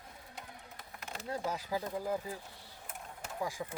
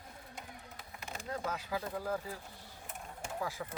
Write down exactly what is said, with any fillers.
বাঁশ ফাটে করলে আর কি পাঁচশো